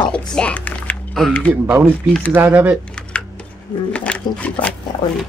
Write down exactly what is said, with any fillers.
It's that. Oh, are you getting bonus pieces out of it? Mm, I think you bought that one.